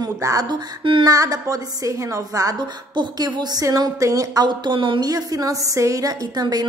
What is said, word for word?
mudado, nada pode ser renovado, porque você não tem autonomia financeira e também